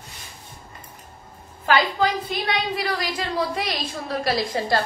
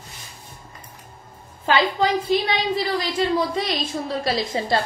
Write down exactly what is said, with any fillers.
five point three nine zero ওয়েটের মধ্যে এই সুন্দর কালেকশনটা